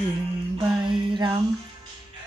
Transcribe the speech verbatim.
Bayram